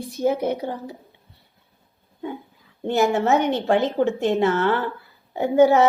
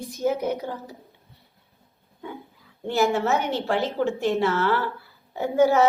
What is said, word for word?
ஈஸியாக கேட்குறாங்க. நீ அந்த மாதிரி நீ பலி கொடுத்தேன்னா இந்த